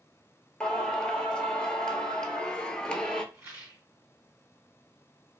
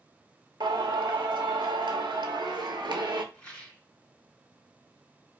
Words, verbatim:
(no speech)